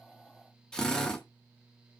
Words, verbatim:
(no speech)